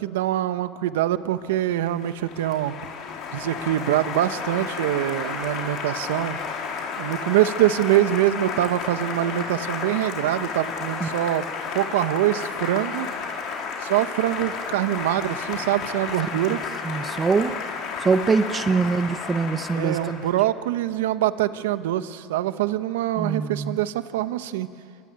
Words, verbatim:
que dar uma, uma cuidada porque realmente eu tenho desequilibrado bastante é, a minha alimentação. No começo desse mês mesmo eu estava fazendo uma alimentação bem regrada, eu estava comendo só pouco arroz, frango, só frango de carne magra, assim, sabe, sem a gordura. Sim, só o... Só o peitinho, né, de frango, assim, é, basicamente. Um brócolis e uma batatinha doce. Estava fazendo uma, uma refeição dessa forma, assim.